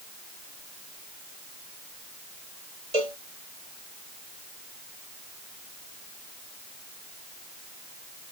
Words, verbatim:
(no speech)